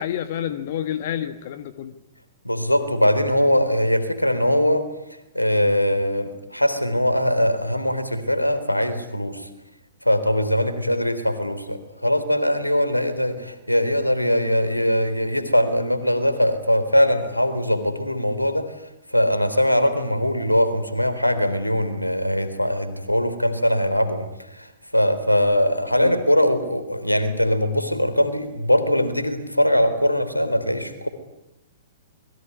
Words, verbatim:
حقيقه فعلا ان هو جه الاهلي والكلام ده كله. بالظبط. وبعدين هو هي الفكره ان هو آه، حاسس ان هو اهم واحد في الفرقه فعايز فلوس. فلو الزمالك مش قادر يدفع فلوس، خلاص بقى الاهلي هو اللي هيقدر يقدر ي- ي- يدفع المبلغ ده. ف- ففعلا حاولوا يظبطوا الموضوع ده. فانا سامع رقم مهول اللي هو خمسمية حاجه مليون هيدفع هيدفعوا له كام سنه هيلعبوا. ف- فحل الكوره يعني انت لما تبص الارقام دي برضه لما تيجي تتفرج على الكوره نفسها ما تلاقيش كوره.